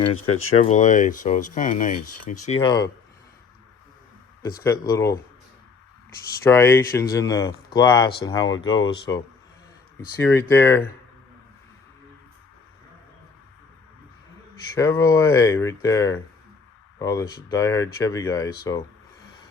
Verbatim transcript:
And it's got Chevrolet, so it's kind of nice. You see how it's got little striations in the glass and how it goes. So you see right there, Chevrolet right there. All the diehard Chevy guys. So